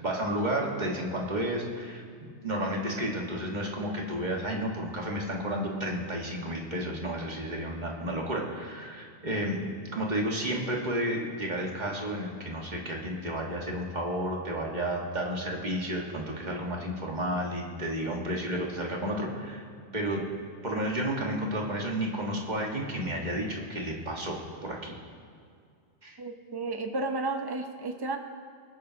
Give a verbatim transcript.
vas a un lugar, te dicen cuánto es, normalmente escrito, entonces no es como que tú veas, ay no, por un café me están cobrando treinta y cinco mil pesos, no, eso sí sería una, una locura. Eh, como te digo, siempre puede llegar el caso en el que, no sé, que alguien te vaya a hacer un favor o te vaya a dar un servicio, de pronto que es algo más informal y te diga un precio y luego te salga con otro, pero por lo menos yo nunca me he encontrado con eso, ni conozco a alguien que me haya dicho que le pasó por aquí. Ok, pero al menos, es- Esteban,